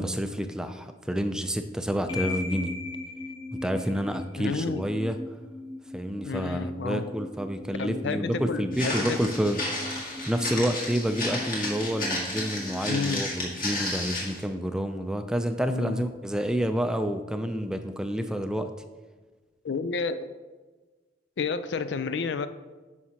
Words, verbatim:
مصاريف لي يطلع في رينج ستة سبعة آلاف جنيه. انت عارف ان انا اكيل مم. شوية فاهمني، مم. اه فباكل فبيكلفني، بتعمل وباكل في بتاكل البيت وباكل في في نفس الوقت ايه بجيب اكل اللي هو الجيم المعين اللي هو بروتين وده هيديني كام جرام وده كذا. انت عارف الانظمه الغذائيه بقى وكمان بقت مكلفه دلوقتي. هي ايه اكتر تمرينة بقى